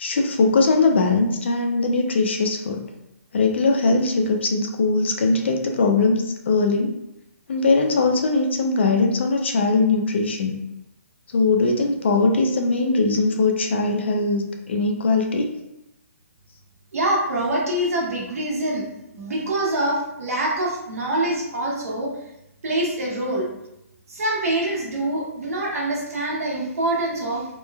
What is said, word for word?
should focus on the balanced and the nutritious food. Regular health checkups in schools can detect the problems early, and parents also need some guidance on a child nutrition. So, do you think poverty is the main reason for child health inequality? Yeah, poverty is a big reason because of lack of knowledge also plays a role. Some parents do, do not understand the importance of